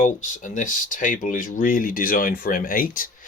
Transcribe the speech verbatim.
volts, and this table is really designed for M eight.